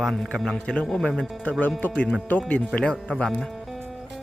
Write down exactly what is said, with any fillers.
วันกำลังจะเริ่มโอ้มันเริ่มตกดินมันตกดินไปแล้วตะวันนะ